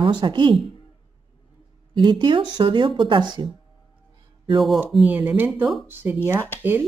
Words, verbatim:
Vamos aquí. Litio, sodio, potasio. Luego mi elemento sería el